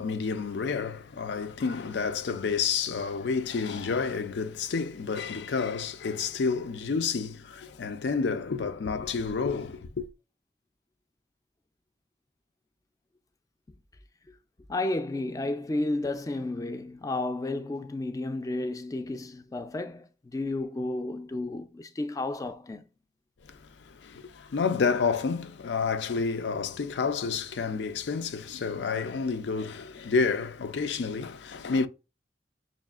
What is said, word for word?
medium rare. I think that's the best uh, way to enjoy a good steak, but because it's still juicy and tender but not too raw. I agree. I feel the same way. A well cooked medium rare steak is perfect. Do you go to steakhouse often? Not that often. Uh, actually, uh, steak houses can be expensive, so I only go there occasionally. Maybe